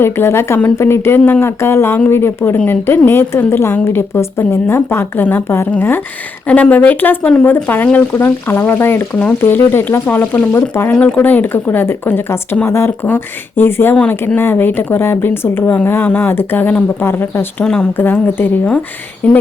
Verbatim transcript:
ரெகுலராக கமெண்ட் பண்ணிகிட்டே இருந்தாங்க, அக்கா லாங் வீடியோ போடுங்கன்ட்டு. நேற்று வந்து லாங் வீடியோ போஸ்ட் பண்ணியிருந்தேன், பார்க்கலன்னா பாருங்கள். நம்ம வெயிட் லாஸ் பண்ணும்போது பழங்கள் கூட அளவாக தான் எடுக்கணும். பேலியோ டயட்லாம் ஃபாலோ பண்ணும்போது பழங்கள் கூட எடுக்கக்கூடாது. கொஞ்சம் கஷ்டமாக தான் இருக்கும். ஈஸியாக உனக்கு என்ன வெயிட்டை குறை அப்படின்னு சொல்லிடுவாங்க. ஆனால் அதுக்காக நம்ம படுற கஷ்டம் நமக்கு தான் அங்கே தெரியும். இன்னைக்கு